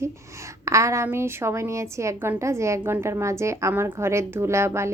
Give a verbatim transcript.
আর আমি সময় নিয়েছি এক ঘন্টা, যে এক ঘন্টার মাঝে আমার ঘরের ধুলা বালি